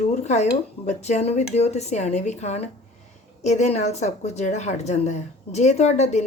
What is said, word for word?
ਜ਼ਰੂਰ ਖਾਇਓ, ਬੱਚਿਆਂ ਨੂੰ ਵੀ ਦਿਓ ਤੇ ਸਿਆਣੇ ਵੀ ਖਾਣ। ਇਹਦੇ ਨਾਲ ਸਭ ਕੁਝ ਜਿਹੜਾ ਹਟ ਜਾਂਦਾ ਹੈ। ਜੇ ਤੁਹਾਡਾ ਦਿਲ